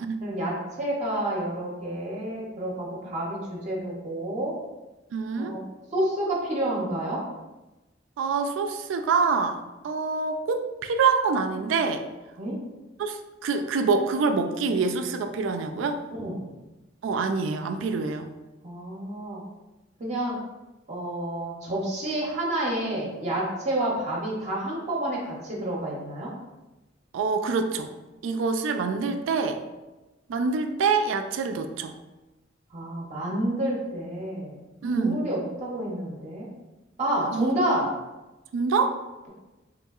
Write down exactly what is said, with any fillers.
그리고 야채가 여러 개 들어가고 밥이 주재료고 어, 음? 소스가 필요한가요? 아, 소스가, 어, 꼭 필요한 건 아닌데, 네? 소스, 그, 그, 뭐, 그걸 먹기 위해 소스가 필요하냐고요? 응. 어, 아니에요. 안 필요해요. 아, 그냥 어, 접시 하나에 야채와 밥이 다 한꺼번에 같이 들어가 있나요? 어, 그렇죠. 이것을 만들 때, 만들 때 야채를 넣죠. 아, 만들 때 국물이 음. 없다고 했는데. 아, 어, 정답! 정답?